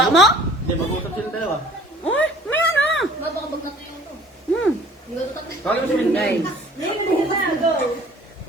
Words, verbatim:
Mo? Hindi, mag-usap sila dalawa. Uy, may ano? Mabakabag na tayo ito. Hmm. Kali mo si Minday.